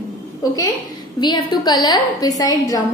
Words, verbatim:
Okay, we have to color beside Ramu.